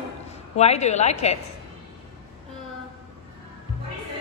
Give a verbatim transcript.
Why do you like it?